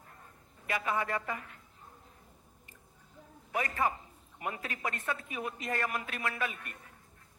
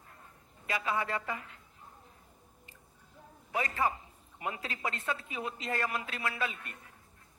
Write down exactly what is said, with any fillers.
क्या कहा जाता है? बैठक मंत्रिपरिषद की होती है या मंत्रिमंडल की?